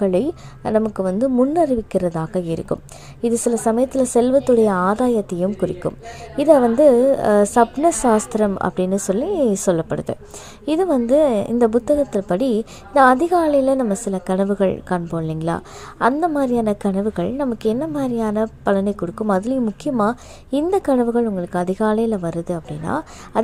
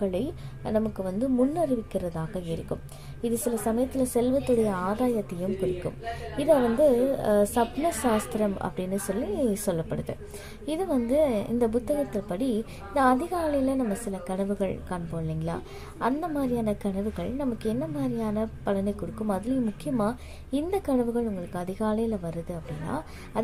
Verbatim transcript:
வாய்ப்புகளை நமக்கு வந்து முன்னறிவிக்கிறதாக இருக்கும். இது சில சமயத்தில் செல்வத்துடைய ஆதாயத்தையும் குறிக்கும். இதை வந்து சப்ன சாஸ்திரம் அப்படின்னு சொல்லி சொல்லப்படுது. இது வந்து இந்த புத்தகத்தில் படி இந்த அதிகாலையில் நம்ம சில கனவுகள் காண்போம் இல்லைங்களா, அந்த மாதிரியான கனவுகள் நமக்கு என்ன மாதிரியான பலனை கொடுக்கும். அதுலேயும் முக்கியமாக இந்த கனவுகள் உங்களுக்கு அதிகாலையில் வருது அப்படின்னா